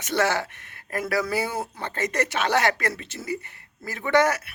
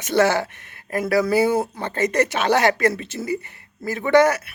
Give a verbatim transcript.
అసలు అండ్ మేము మాకైతే చాలా హ్యాపీ అనిపించింది. మీరు కూడా